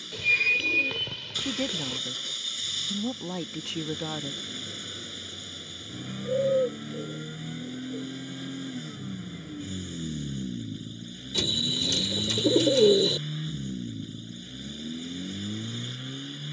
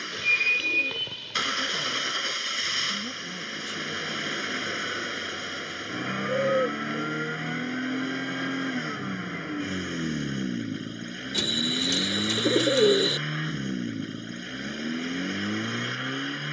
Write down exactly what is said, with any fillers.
She did, however. In what light did she regard it?